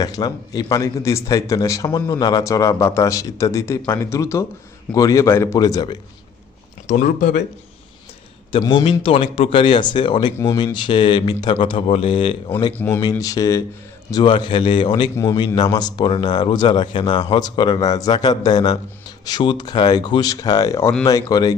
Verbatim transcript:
দেখলাম এই পানির কিন্তু স্থায়িত্ব নেই, সামান্য নাড়াচড়া, বাতাস ইত্যাদিতে পানি দ্রুত গড়িয়ে বাইরে পড়ে যাবে। তো অনুরূপভাবে তা মুমিন তো অনেক প্রকারই আছে। অনেক মুমিন সে মিথ্যা কথা বলে, অনেক মুমিন সে জুয়া খেলে, অনেক মুমিন নামাজ পড়ে না, রোজা রাখে না, হজ করে না, জাকাত দেয় না, সুদ খায়, ঘুষ খায়, অন্যায় করে,